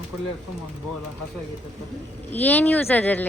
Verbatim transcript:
ಏನ್ ಯೂಸ್ ಅದ್ರಲ್ಲಿ?